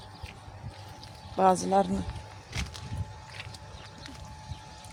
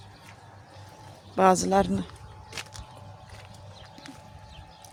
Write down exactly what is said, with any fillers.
Bazılarını